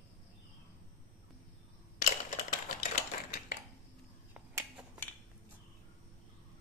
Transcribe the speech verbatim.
(no speech)